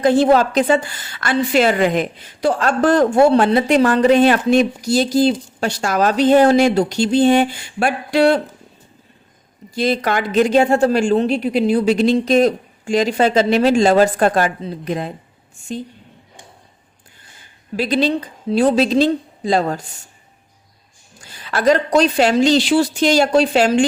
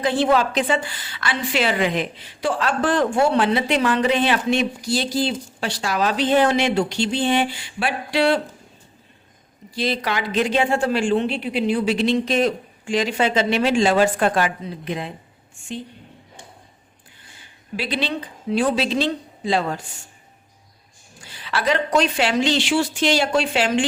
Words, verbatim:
कहीं वो आपके साथ अनफेयर रहे। तो अब वो मन्नतें मांग रहे हैं अपने किए की, पछतावा भी है उन्हें, दुखी भी हैं। बट ये कार्ड गिर गया था तो मैं लूँगी क्योंकि न्यू बिगिनिंग के क्लियरिफाई करने में लवर्स का कार्ड गिरा है। सी बिगिनिंग, न्यू बिगिनिंग, लवर्स। अगर कोई फैमिली इश्यूज थे या कोई फैमिली